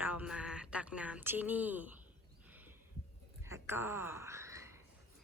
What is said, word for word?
เรามาตักน้ำที่นี่แล้วก็